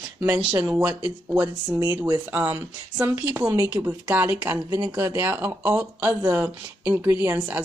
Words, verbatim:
mention what it what it's made with. Um, some people make it with garlic and vinegar. There are all other ingredients as